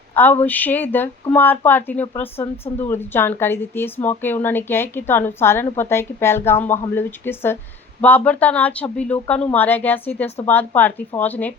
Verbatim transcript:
ਅਵਸ਼ੇਦ ਕੁਮਾਰ ਭਾਰਤੀ ਨੇ ਪ੍ਰਸ਼ਨ ਸੰਧੂਰ ਦੀ ਜਾਣਕਾਰੀ ਦਿੱਤੀ। ਇਸ ਮੌਕੇ ਉਹਨਾਂ ਨੇ ਕਿਹਾ ਕਿ ਤੁਹਾਨੂੰ ਸਾਰਿਆਂ ਨੂੰ ਪਤਾ ਹੈ ਕਿ ਪਹਿਲਗਾਮ ਹਮਲੇ ਵਿੱਚ ਕਿਸ ਬਾਬਰਤਾ ਨਾਲ ਛੱਬੀ ਲੋਕਾਂ ਨੂੰ ਮਾਰਿਆ ਗਿਆ ਸੀ ਤੇ ਇਸ ਤੋਂ ਬਾਅਦ ਭਾਰਤੀ ਫੌਜ ਨੇ